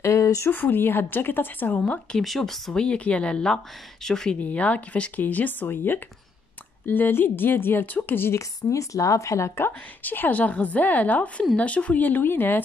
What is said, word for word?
أه شوفوا لي هاد الجاكيطات حتى هما كيمشيو بالصويك يا لاله. شوفي ليا كيفاش كيجي الصويك، اليد ديال ديالته كتجي ديك السنيسله بحال هكا، شي حاجه غزاله فنه. شوفوا لي اللوينات